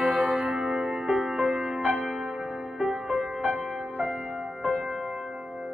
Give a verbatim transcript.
(no speech)